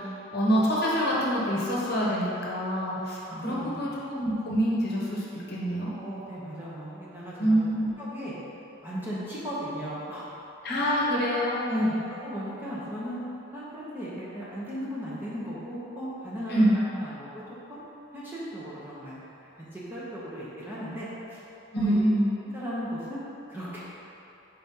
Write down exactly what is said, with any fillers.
언어 처세술 같은 것도 있었어야 되니까 아 그런 부분이 쪼끔 고민이 되셨을 수도 있겠네요. 어 네 맞아요. 거기다가 제가 음. 성격이 완전 T거든요. 아 그래요? 네. 그러다 보니까 저는 사람들한테 얘기할 때 안 되는 건 안 되는 거고 어 가능하면 음. 가능한 거고 쪼끔 현실적으로 정말 약간 직설적으로 얘기를 하는데 어 이 음. 회사라는 곳은 그렇게